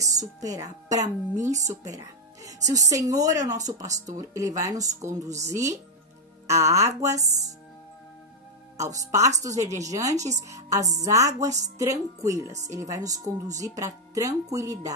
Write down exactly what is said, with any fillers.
superar, para mim superar. Se o Senhor é o nosso pastor, Ele vai nos conduzir a águas, aos pastos verdejantes, às águas tranquilas. Ele vai nos conduzir para a tranquilidade.